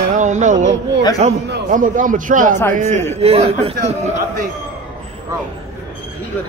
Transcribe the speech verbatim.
I don't know. I'm, I'm, I'm, a, I'm a try, man. Yeah. I'm telling you, I think, bro, he gonna